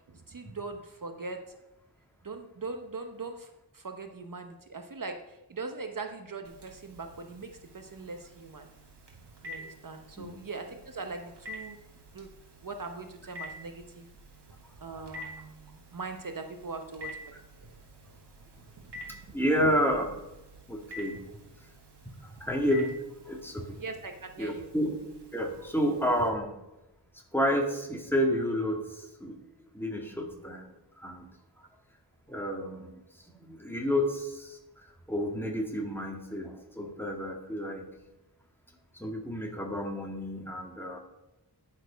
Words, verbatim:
Still don't forget, don't don't don't don't f- forget humanity. I feel like it doesn't exactly draw the person back, but it makes the person less human. You understand? So yeah, I think those are like the two the- what I'm going to term as negative um mindset that people have towards money. Yeah. Okay. Can you hear me? It's okay. Yes, I can hear Yeah. you. So, yeah. So um, it's quite. He said a whole lot within a short time, and um, a lot of negative mindset. Sometimes I feel like some people make about money and uh,